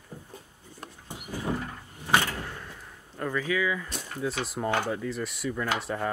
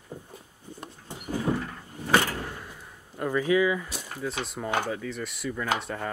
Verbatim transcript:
Over here, this is small, but these are super nice to have.